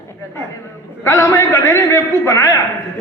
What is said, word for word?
कल हमें गधे ने बेवकूफ बनाया।